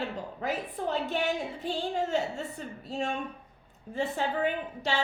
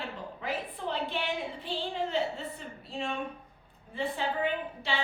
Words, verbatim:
Right? So again, the pain of the, this, you know, the severing does